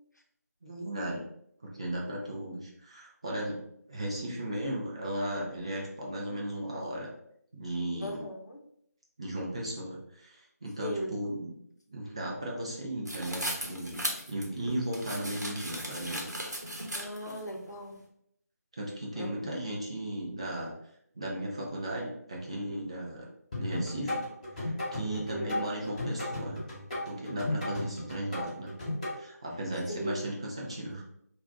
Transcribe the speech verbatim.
verdade, porque dá pra tu. Por exemplo, Recife mesmo, ela, ele é tipo a mais ou menos uma hora de, Aham. de João Pessoa. Então, Sim. tipo, dá pra você ir, tá ligado? Tipo, ir ir e voltar no mesmo dia, por exemplo. Ah, legal. Tanto que tem muita Aham. gente da, da minha faculdade, aqui da, de Recife, que também mora em João Pessoa, porque dá pra fazer esse translado, né? Apesar de ser Sim. bastante cansativo.